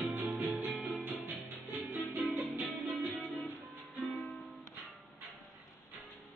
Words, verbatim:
(no speech)